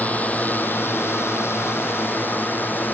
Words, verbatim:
(no speech)